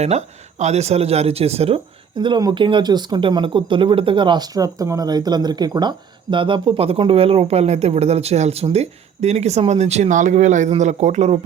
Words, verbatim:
ఆయన ఆదేశాలు జారీ చేశారు. ఇందులో ముఖ్యంగా చూసుకుంటే మనకు తొలి విడతగా రాష్ట్ర వ్యాప్తంగా ఉన్న రైతులందరికీ కూడా దాదాపు పదకొండు వేల రూపాయలనైతే విడుదల చేయాల్సి ఉంది. దీనికి సంబంధించి నాలుగు వేల ఐదు వందల కోట్ల రూపాయలు